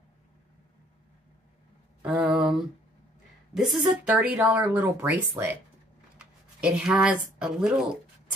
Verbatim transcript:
Um, this is a thirty dollar little bracelet. It has a little